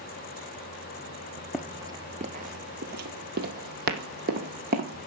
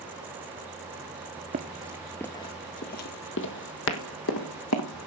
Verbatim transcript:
(no speech)